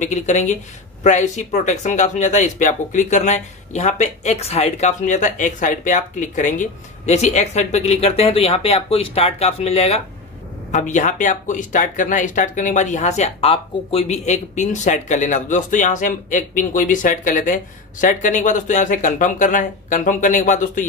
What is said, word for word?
पे क्लिक करेंगे, privacy protection का ऑप्शन जाता है, इस पे आपको क्लिक करना है। यहाँ पे एक्स हाइड का ऑप्शन जाता है, एक्स हाइड पे आप क्लिक करेंगे। जैसे एक्स हाइड पे क्लिक करते हैं तो यहाँ पे आपको स्टार्ट का ऑप्शन मिल जाएगा। अब यहाँ पे आपको स्टार्ट करना है। स्टार्ट करने के बाद यहाँ से आपको कोई भी एक पिन सेट कर लेना। तो दोस्तों यहाँ से हम एक पिन कोई भी सेट कर लेते हैं। सेट करने के बाद दोस्तों यहाँ से कंफर्म करना है। कंफर्म करने के बाद दोस्तों